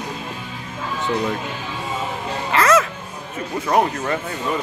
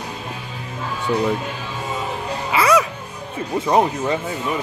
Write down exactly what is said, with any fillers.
So like, ah! Shit, what's wrong with you, bro? I didn't even notice.